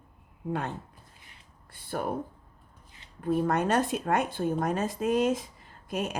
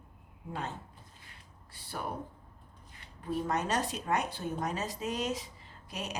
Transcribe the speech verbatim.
nine. So we minus it, right? So you minus this, okay,